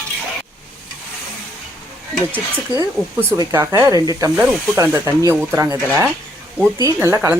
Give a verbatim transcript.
இந்த சிப்ஸுக்கு உப்பு சுவைக்காக ரெண்டு டம்ளர் உப்பு கலந்த தண்ணியை ஊற்றுறாங்க. இதில் ஊற்றி நல்லா கலந்து